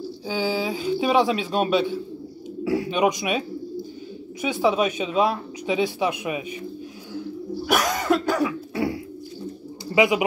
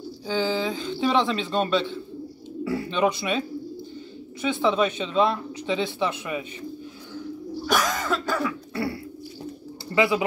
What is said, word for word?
Tym razem jest gąbek roczny trzysta dwadzieścia dwa czterysta sześć bez obrotu.